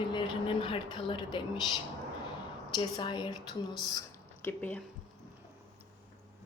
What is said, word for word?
Birilerinin haritaları demiş. Cezayir, Tunus gibi.